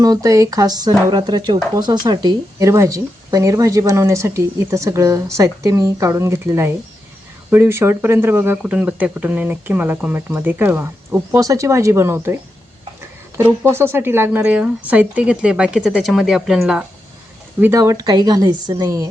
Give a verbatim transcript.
होतं एक खास नवरात्राच्या उपवासासाठी पनीर भाजी पनीर भाजी बनवण्यासाठी इथं सगळं साहित्य मी काढून घेतलेलं आहे। व्हिडिओ शेवटपर्यंत बघा, कुठून बघताय कुठून नाही नक्की मला कमेंटमध्ये कळवा। उपवासाची भाजी बनवतोय तर उपवासासाठी लागणारे साहित्य घेतले, बाकीचं त्याच्यामध्ये आपल्याला विदावट काही घालायचं नाही आहे।